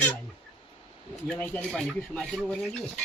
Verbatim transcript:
ये नहीं चली पानी की सुमाची में बोलने की